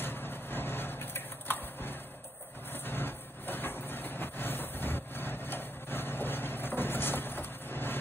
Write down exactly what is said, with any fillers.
(no speech)